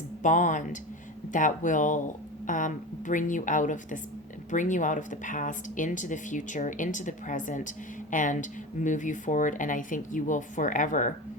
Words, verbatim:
bond that will um, bring you out of this, bring you out of the past into the future, into the present, and move you forward. And I think you will forever